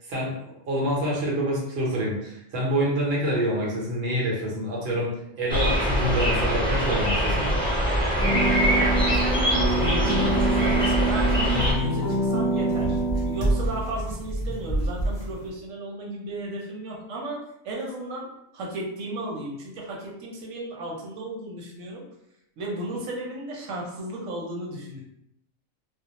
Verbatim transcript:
Sen o zaman sana şöyle bir basit bir soru sorayım. Sen bu oyunda ne kadar iyi olmak istiyorsun? Neyi hedefliyorsun? Atıyorum elo olmak istiyorsun, pro olmak istiyorsun, kaç olmak istiyorsun? Benim için profesyonel mesela yüze çıksam yeter. Yoksa daha fazlasını istemiyorum. Zaten profesyonel olma gibi bir hedefim yok. Ama en azından hak ettiğimi alayım. Çünkü hak ettiğim seviyenin altında olduğunu düşünüyorum. Ve bunun sebebinin de şanssızlık olduğunu düşünüyorum.